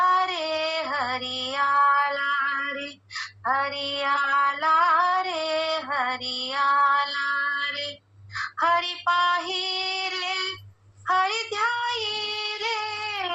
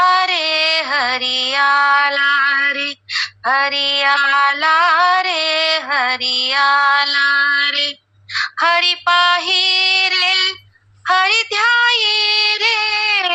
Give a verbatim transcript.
रे हरियाला रे हरियाला रे हरियाला रे हरि पाही रे हरि ध्याये